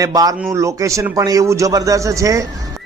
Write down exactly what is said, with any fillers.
બહારનું લોકેશન પણ એવું જબરદસ્ત છે.